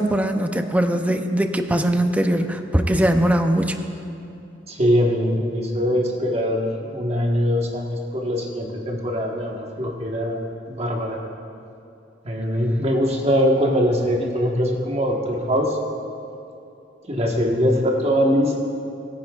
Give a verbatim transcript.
temporada no te acuerdas de, de qué pasó en la anterior porque se ha demorado mucho. Sí, a mí eso de esperar un año, dos años por la siguiente temporada me da una flojera bárbara. Eh, me, me gusta cuando la serie, por ejemplo, así como Doctor House, que la serie ya está toda lista